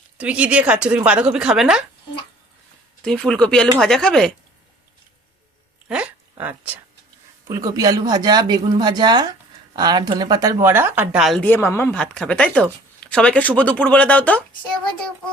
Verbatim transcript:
তুমি কি দিয়ে খাচ্ছ? তুমি বাঁধাকপি খাবে না? তুমি ফুলকপি আলু ভাজা খাবে? হ্যাঁ, আচ্ছা। ফুলকপি আলু ভাজা, বেগুন ভাজা আর ধনেপাতার বড়া আর ডাল দিয়ে মাম্মাম ভাত খাবে, তাই তো? সবাইকে শুভ দুপুর বলে দাও তো। শুভ দুপুর।